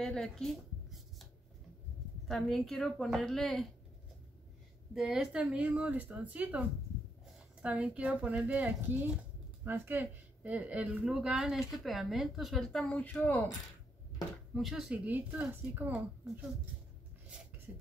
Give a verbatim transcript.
Aquí también quiero ponerle de este mismo listoncito, también quiero ponerle aquí, más que el, el glue gun, este pegamento suelta mucho muchos hilitos, así como mucho, que se